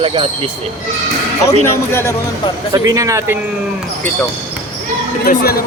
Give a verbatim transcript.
Talaga at least eh. Ako din ako maglalaro nun pa. Sabihin na natin pito. Ito